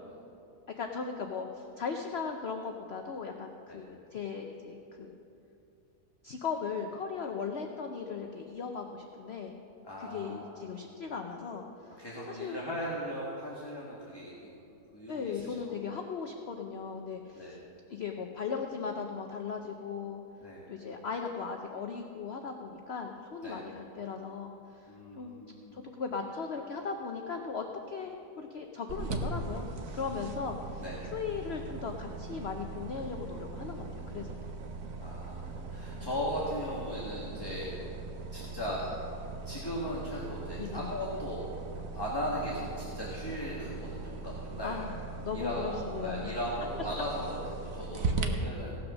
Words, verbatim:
아 그러니까 저는 그러니까 뭐 자유시간 그런 거보다도 약간 네. 그 제 이제 그 직업을 커리어를 원래 했던 일을 이렇게 이어가고 싶은데 그게 아. 지금 쉽지가 않아서 어 계속 그 사실 일을 하려 하시면은 되게 의욕이 예. 저는 되게 있으시고 하고 싶거든요. 근데 네. 이게 뭐 발령지마다도 막 달라지고 또 네. 이제 아이가 또 아직 어리고 하다 보니깐 또 손이 많이 네. 갈 때라서 좀 저도 음. 그거에 맞춰서 이렇게 하다 보니깐 또 어떻게 뭐 이렇게 적응은 되더라고요. 그러면서 네. 휴일을 좀 더 같이 많이 보내려고 노력을 하는 것 같아요 그래서. 아. 저 같은 경우에는 이제 진짜 지금은 그래도 이제 네네. 아무것도 안 하는 게 저 진짜 휴일이거든요. 그러니까 아 맨날 너무 일하고 부럽습니다. 네 일하고 나가서 저도 네.